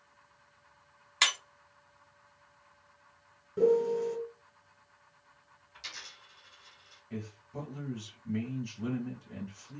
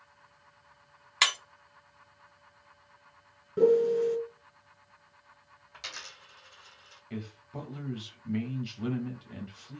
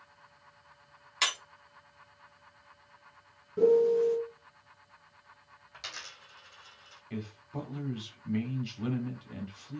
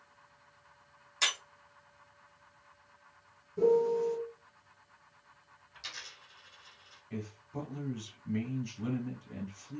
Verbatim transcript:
If Butler's mange liniment and fleece